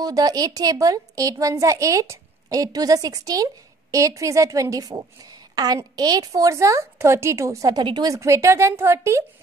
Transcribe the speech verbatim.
the eight table, eight ones are eight, eight twos are sixteen, eight threes are twenty-four, and eight fours are thirty-two. So thirty-two is greater than thirty,